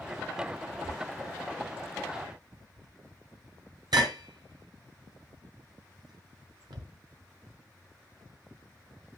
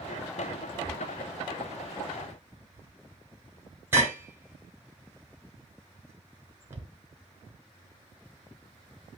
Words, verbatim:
(no speech)